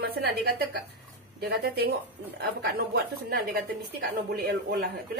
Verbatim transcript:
Senang, dia kata Kak, dia kata tengok apa Kak Noh buat tu senang. Dia kata mesti Kak Noh boleh olah. Itulah